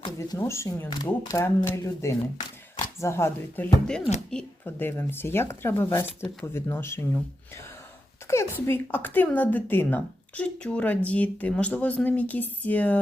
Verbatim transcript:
по відношенню до певної людини. Загадуйте людину і подивимося, як треба вести по відношенню. Така, як собі, активна дитина. Життю радіти, можливо, з ним якісь